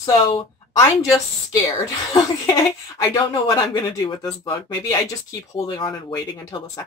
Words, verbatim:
So I'm just scared, okay? I don't know what I'm going to do with this book. Maybe I just keep holding on and waiting until the second